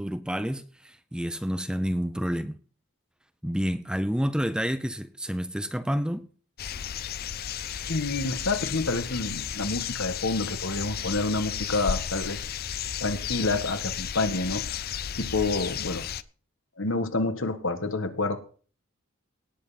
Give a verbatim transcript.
grupales y eso no sea ningún problema. Bien, ¿algún otro detalle que se, se me esté escapando? Mm, estaba pensando tal vez en la música de fondo, que podríamos poner una música tal vez tranquila a que acompañe, ¿no? Tipo, bueno, a mí me gustan mucho los cuartetos de cuerda.